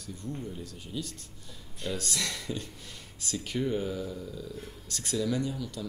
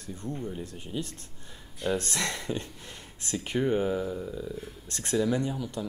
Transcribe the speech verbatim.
c'est vous les agilistes, euh, c'est que euh, c'est que c'est la manière dont un,